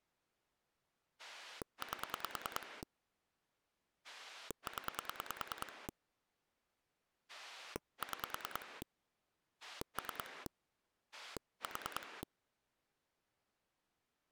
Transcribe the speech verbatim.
(no speech)